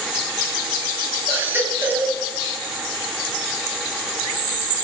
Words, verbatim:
(no speech)